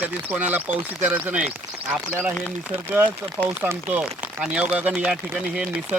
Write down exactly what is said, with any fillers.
कधीच कोणाला पाऊस विचारायचं नाही. आपल्याला हे निसर्गच पाऊस सांगतो. आणि या या ठिकाणी हे निसर्ग